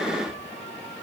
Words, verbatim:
(no speech)